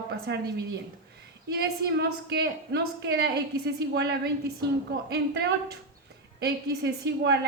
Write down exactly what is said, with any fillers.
a pasar dividiendo. Y decimos que nos queda x es igual a veinticinco entre ocho. X es igual